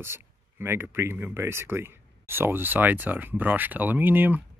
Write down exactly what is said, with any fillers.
Mega premium basically. So the sides are brushed aluminium,